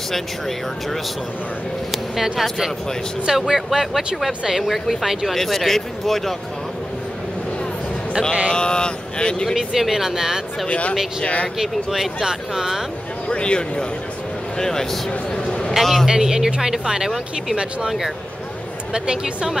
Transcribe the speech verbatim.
Century or Jerusalem or fantastic kind of places. So where what, what's your website and where can we find you on it's Twitter? It's gaping boy dot com. Okay. Uh, and Let me can, zoom in on that so we yeah, can make sure. Yeah. gaping boy dot com. Where do you even go? Anyways. And, uh, you, and, and you're trying to find. I won't keep you much longer. But thank you so much.